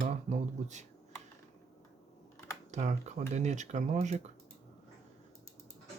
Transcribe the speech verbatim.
на ноутбуці. Так, одиничка ножик.